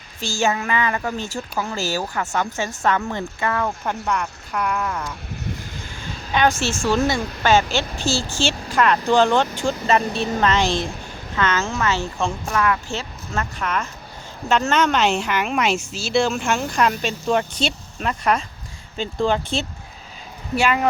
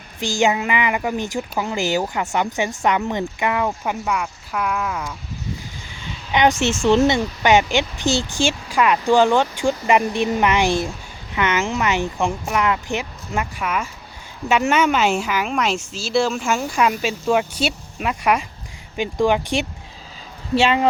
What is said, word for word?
ฟรียางหน้าแล้วก็มีชุดของเหลวค่ะ สามแสนสามหมื่นเก้าพัน บาทค่ะ แอล สี่ศูนย์หนึ่งแปด เอส พี คิดค่ะตัวรถชุดดันดินใหม่หางใหม่ของตราเพชรนะคะดันหน้าใหม่หางใหม่สีเดิมทั้งคันเป็นตัวคิดนะคะเป็นตัวคิดยาง